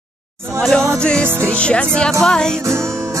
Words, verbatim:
Самолеты встречать я пойду.